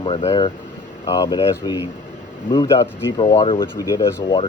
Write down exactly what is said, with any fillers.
somewhere there. Um, and as we moved out to deeper water, which we did as the water